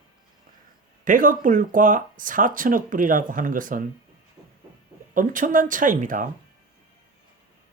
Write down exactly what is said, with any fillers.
백억 불과 사천억 불이라고 하는 것은 엄청난 차이입니다.